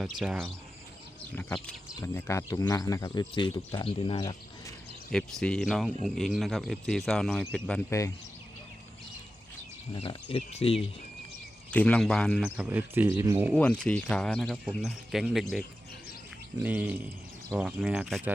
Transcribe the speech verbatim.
เจ้านะครับบรรยากาศตรงหน้านะครับ เอฟ ซี ทุกท่านที่น่ารัก เอฟ ซี น้องอุ๋งอิงนะครับ เอฟ ซี สาวน้อยเป็ดบานแป้งนะครับ เอฟ ซี ทีมลังบานนะครับ เอฟ ซี หมูอ้วนสีขานะครับผมนะแก๊งเด็กๆนี่พวกแม่ก็จะ